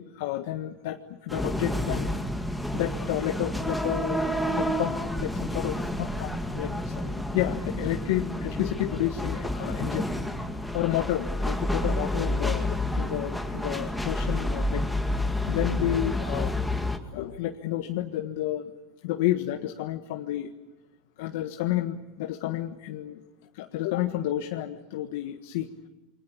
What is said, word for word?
uh, then that the object can that uh, like a like a outcome like some sort of like, yeah the electric electricity producing uh, engine or a motor to put a motor for the ocean like when we uh, uh, like in the ocean bed then the the waves that is coming from the uh, that is coming in that is coming in that is coming from the ocean and through the sea